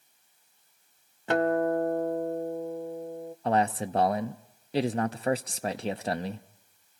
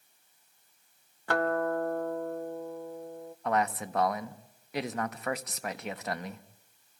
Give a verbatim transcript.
"Alas," said Balin, "it is not the first despite he hath done me.